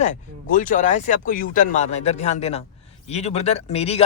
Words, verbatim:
है, गोल चौराहे से आपको यू टर्न मारना है, इधर ध्यान देना। ये जो ब्रदर मेरी